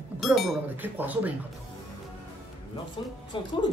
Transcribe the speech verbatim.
グラブの中で結構遊べへんかった。なそその取る